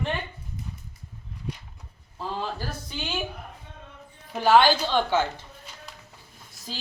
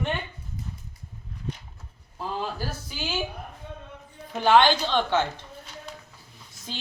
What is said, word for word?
ने जैसे सी flies a kite, C